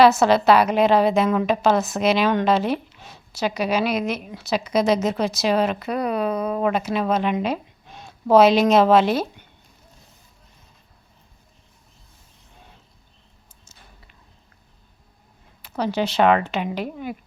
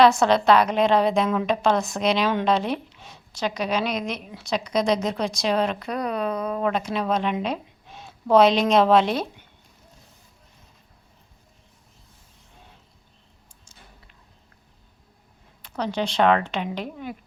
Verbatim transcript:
అసలు తాగలేరు. ఆ విధంగా ఉంటే పలసగానే ఉండాలి. చక్కగానే ఇది చక్కగా దగ్గరికి వచ్చే వరకు ఉడకనివ్వాలండి. బాయిలింగ్ అవ్వాలి. కొంచెం సాల్ట్ అండి,